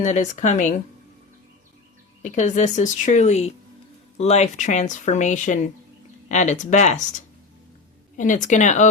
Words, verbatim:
that is coming, because this is truly life transformation at its best, and it's going to